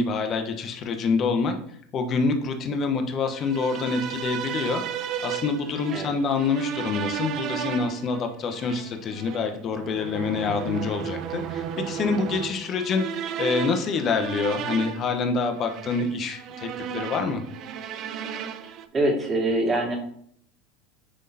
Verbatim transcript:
hala geçiş sürecinde olmak o günlük rutini ve motivasyonu doğrudan etkileyebiliyor. Aslında bu durumu sen de anlamış durumdasın. Bu da senin aslında adaptasyon stratejini belki doğru belirlemene yardımcı olacaktır. Peki senin bu geçiş sürecin e, nasıl ilerliyor? Hani halen daha baktığın iş teklifleri var mı? Evet, eee, yani